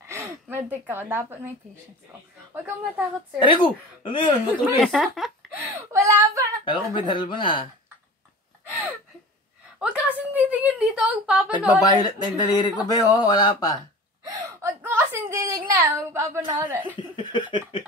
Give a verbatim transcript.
Medic ako, dapat may patience ko. Huwag kang matakot, sir. Arigo! Ano yun? Matulis. Wala pa. Kala ko binaril mo na. Huwag ka kasing titingin dito, magpapanood. Nagbabayot na yung daliri ko, be, oh. Wala pa. Huwag ko kasing titignan, magpapanood.